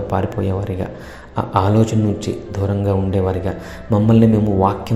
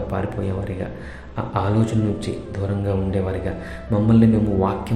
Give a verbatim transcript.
పారిపోయేవారిగా, ఆ ఆలోచన నుంచి దూరంగా ఉండేవారిగా, మమ్మల్ని మేము వాక్యం